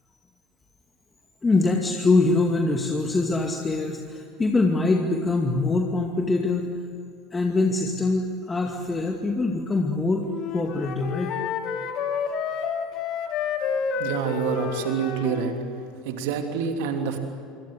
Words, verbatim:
Mm, that's true. You know, when resources are scarce, people might become more competitive, and when systems are fair, people become more cooperative, right? Yeah, you're absolutely right. Exactly, and the